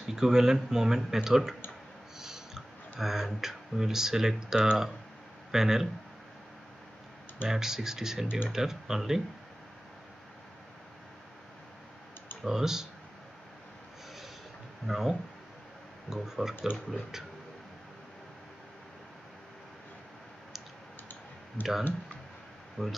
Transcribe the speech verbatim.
equivalent moment method, and we will select the panel at sixty centimeter only. Close. Now go for calculate. Done. We'll